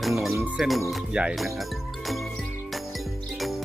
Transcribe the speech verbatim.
ถนนเส้นใหญ่นะครับ